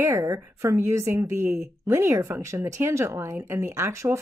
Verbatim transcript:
from using the linear function, the tangent line, and the actual